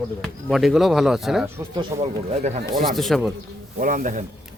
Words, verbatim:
বডিগুলো ভালো আছে না? সুস্থ সবল গরু। এই দেখেন ওলান, সুস্থ সবল ওলান দেখেন।